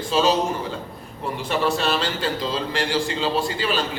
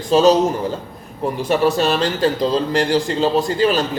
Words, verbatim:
solo uno, ¿verdad? Conduce aproximadamente en todo el medio siglo positivo a la amplitud